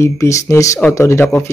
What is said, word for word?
Bisnis Otodidak Official.